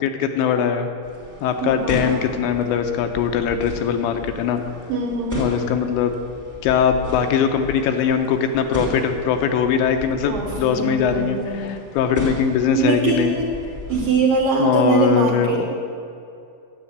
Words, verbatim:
Market कितना बड़ा है आपका, टैम कितना है, मतलब इसका टोटल एड्रेसेबल मार्केट है ना, और इसका मतलब क्या बाकी जो कंपनी कर रही है उनको कितना प्रॉफिट प्रॉफिट हो भी रहा है कि मतलब लॉस में ही जा रही है, प्रॉफिट मेकिंग बिजनेस है कि नहीं। ये वाला और